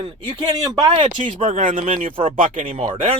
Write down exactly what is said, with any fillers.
You can't even buy a cheeseburger on the menu for a buck anymore. They don't